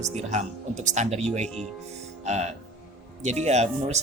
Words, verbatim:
dirham untuk standar U A E. Uh, jadi ya menurut